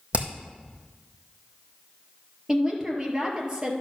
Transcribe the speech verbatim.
In winter, we've added set